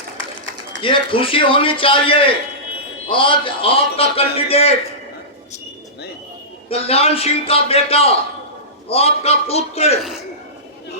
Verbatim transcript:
ये खुशी होनी चाहिए। आज आपका कैंडिडेट कल्याण सिंह का बेटा, आपका पुत्र